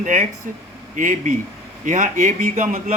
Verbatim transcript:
X A B. यहाँ A B का मतलब